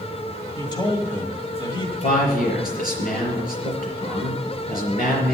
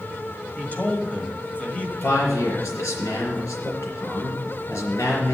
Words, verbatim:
He told them that he... Five years this man was looked upon as a madman.